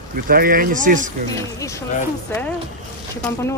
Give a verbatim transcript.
Kryetaria e njësisë. Vi shumë mësuese që kanë punuar